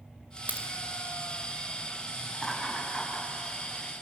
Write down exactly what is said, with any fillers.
(no speech)